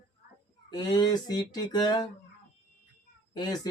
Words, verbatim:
ए C T का ए